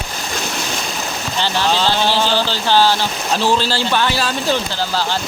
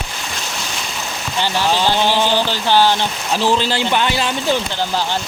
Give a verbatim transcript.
Yan, natin lang yun si Otol sa ano. Anuri na yung bahay namin doon. Sa Lambakan.